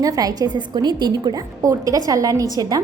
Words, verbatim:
Fry చేసేసుకొని దీన్ని కూడా పూర్తిగా చల్లారనిచ్చేద్దాం.